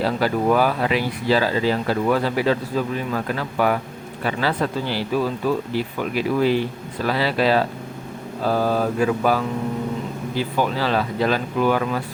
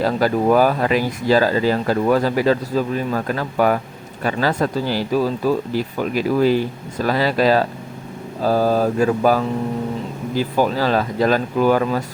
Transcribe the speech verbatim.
angka dua, range jarak dari angka dua sampai dua ratus dua puluh lima. Kenapa? Karena satunya itu untuk default gateway, istilahnya kayak uh, gerbang defaultnya lah, jalan keluar masuk